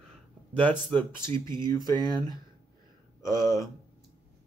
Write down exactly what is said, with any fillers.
That's the C P U fan. Uh,